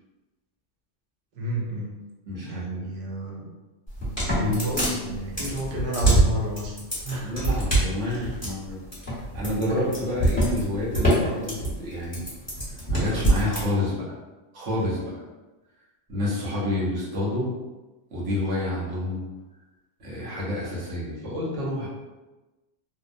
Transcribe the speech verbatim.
إمم، إمم. إمم. يعني بيضايق يعني أكيد ممكن نلعب في مرة مثلًا. نلعب والله ما أنا جرّبت بقى إيه من الهوايات اللي يعني ما جاتش معايا خالص بقى، خالص بقى. ناس صحابي بيصطادوا ودي هواية عندهم آآ حاجة أساسية، فقُلت أروح